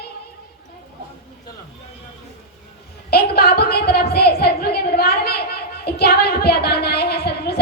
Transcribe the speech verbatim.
एक बाबू की तरफ से सदगुरु के दरबार में इक्यावन रुपया दान आए हैं। सदगुरु